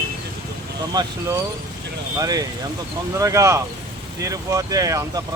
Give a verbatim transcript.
సమస్యలు మరి ఎంత తొందరగా తీరిపోతే అంత